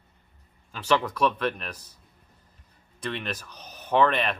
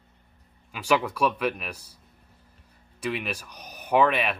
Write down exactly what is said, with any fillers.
I'm stuck with Club Fitness doing this hard-ass